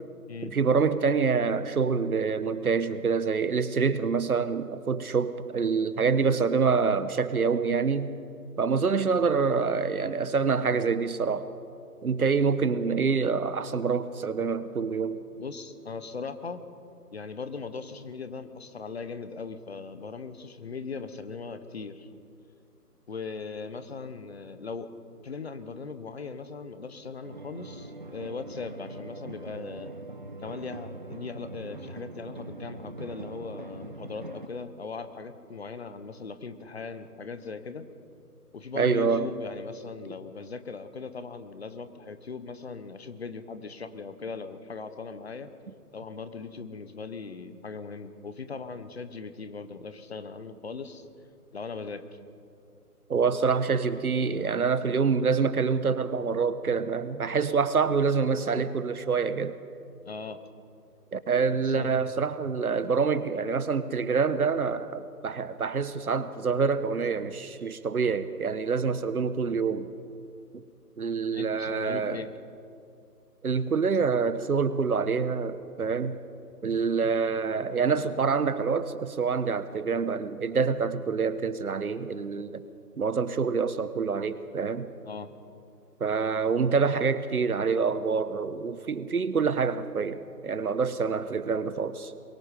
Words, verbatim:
في برامج تانية شغل مونتاج وكده زي الستريتور مثلا، فوتوشوب، الحاجات دي بستخدمها بشكل يومي يعني. فما اظنش إن أنا اقدر يعني استغنى عن حاجه زي دي الصراحه. انت ايه ممكن ايه احسن برامج تستخدمها طول اليوم؟ بص انا الصراحه يعني برضو موضوع السوشيال ميديا ده مأثر عليا جامد قوي، فبرامج السوشيال ميديا بستخدمها كتير. ومثلا لو اتكلمنا عن برنامج معين مثلا ما اقدرش استغنى عنه خالص، آه، واتساب، عشان مثلا بيبقى كمان ليها ليه علا- آه، في حاجات ليها علاقه بالجامعه او كده، اللي هو محاضرات او كده، او اعرف حاجات معينه عن مثلا لو في امتحان حاجات زي كده. وفي برضه يوتيوب، ايوه. يعني مثلا لو بذاكر او كده طبعا لازم افتح يوتيوب مثلا اشوف فيديو حد يشرح لي او كده لو حاجه عطلانه معايا. طبعا برضه اليوتيوب بالنسبه لي حاجه مهمه. وفي طبعا شات جي بي تي برضه ما اقدرش استغنى عنه خالص لو انا بذاكر. هو الصراحه شات جي بي تي يعني انا في اليوم لازم اكلمه ثلاث اربع مرات كده، فاهم؟ بحس واحد صاحبي ولازم امسي عليه كل شويه كده. اه ال- صح. الصراحه البرامج يعني مثلا التليجرام ده انا بح- بحسه ساعات ظاهره كونيه، مش مش طبيعي يعني، لازم استخدمه طول اليوم. ليه بتستخدموه في ايه؟ ال- الكلية الشغل كله عليها، فاهم؟ ال- يعني نفس الحوار عندك على الواتس، بس هو عندي على التليجرام بقى، الداتا بتاعت الكلية بتنزل عليه، ال- معظم شغلي أصلا كله عليه، فاهم؟ اه ف... ومتابع حاجات كتير عليه بقى، أخبار، وفي في كل حاجة حرفيا يعني، ما أقدرش أستغنى عن التليجرام ده خالص.